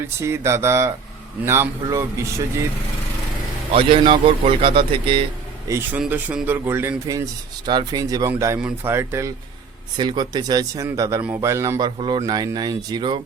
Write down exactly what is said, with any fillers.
বলছি দাদা, নাম হলো বিশ্বজিৎ, অজয়নগর কলকাতা থেকে এই সুন্দর সুন্দর গোল্ডেন ফিঞ্চ, স্টার ফিঞ্চ এবং ডায়মন্ড ফায়ারটেল সেল করতে চাইছেন। দাদার মোবাইল নাম্বার হলো নাইন নাইন জিরো